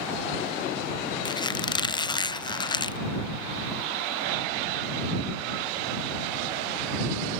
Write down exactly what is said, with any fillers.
(no speech)